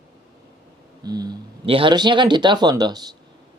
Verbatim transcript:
Hmm, ya harusnya kan ditelepon toh.